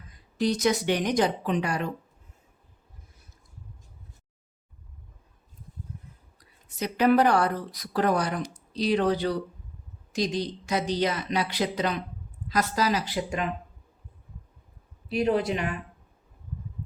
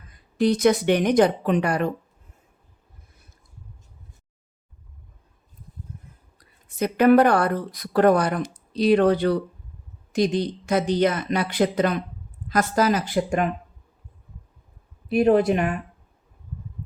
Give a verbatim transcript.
Teachers డేని జరుపుకుంటారు. September ఆరు శుక్రవారం. ఈరోజు తిథి తదియ, నక్షత్రం హస్త నక్షత్రం. ఈ రోజున